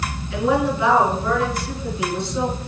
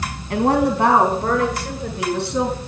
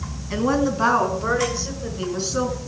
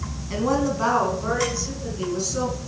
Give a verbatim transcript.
And when the bow of burning sympathy was so